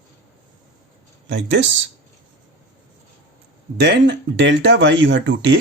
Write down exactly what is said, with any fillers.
like this. Then delta y you have to take